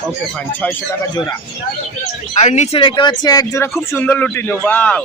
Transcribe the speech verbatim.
Okay fine, ছয়শো টাকা জোড়া। আর নিচে দেখতে পাচ্ছি এক জোড়া খুব সুন্দর লুটিনো, ওয়াও।